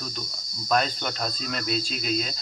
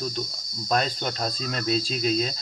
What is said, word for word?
बाईस सौ अठासी में बेची गई है।